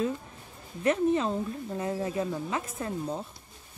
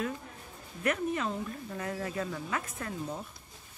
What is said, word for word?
vernis à ongles dans la gamme Max and More.